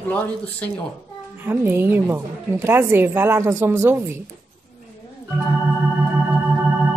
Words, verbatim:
Glória do Senhor. Amém, irmão. Um prazer. Vai lá, nós vamos ouvir.